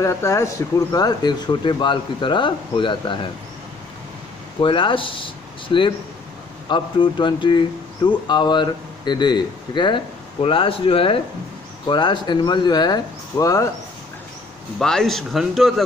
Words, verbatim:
जाता है, सिकुड़ कर एक छोटे बाल की तरह हो जाता है। कोयलाश sleep up to twenty two our a day. ठीक है, कोयलाश जो है, कोयलाश एनिमल जो है वह बाईस घंटों तक